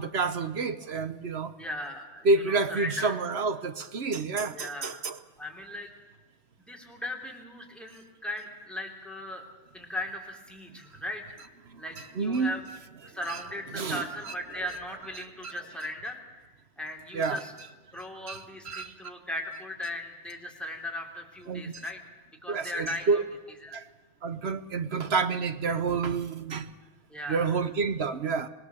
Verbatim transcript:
the castle gates and you know Yeah, take you know, refuge surrender. somewhere else that's clean. Yeah. Yeah, I mean, like this would have been used in kind like uh, in kind of a siege, right? Like you have Hmm. surrounded the castle, but they are not willing to just surrender, and you Yeah. just throw all these things through a catapult, and they just surrender after a few days, And right? Because they yes, are and dying of co- diseases. and, con- and contaminate their whole their Yeah, whole kingdom. Yeah.